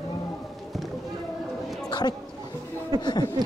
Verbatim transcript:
軽い